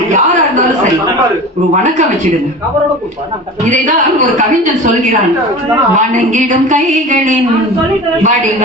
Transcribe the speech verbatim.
யாரா இருந்தாலும் சரி ஒரு வணக்கம் வச்சிடுங்க. இதைதான் ஒரு கவிஞன் சொல்கிறான், வணங்கிடும் கைகளின் வடிவ